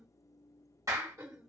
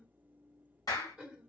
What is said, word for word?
(no speech)